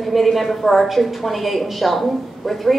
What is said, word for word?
Committee member for our Troop twenty-eight in Shelton, where three